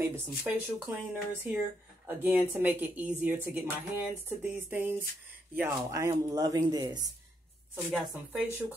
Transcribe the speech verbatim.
maybe some facial cleaners here, again, to make it easier to get my hands to these things. Y'all, I am loving this. So we got some facial